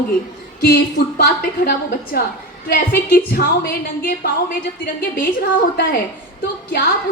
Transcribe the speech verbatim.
कि फुटपाथ पे खड़ा वो बच्चा ट्रैफिक की छांव में नंगे पाँव में जब तिरंगे बेच रहा होता है तो क्या